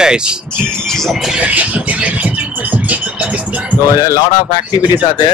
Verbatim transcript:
guys. So a lot of activities are there.